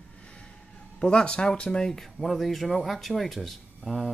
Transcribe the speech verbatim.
But that's how to make one of these remote actuators. Uh,